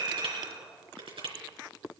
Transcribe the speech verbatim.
(no speech)